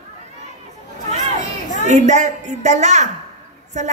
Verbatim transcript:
Ida, idala sa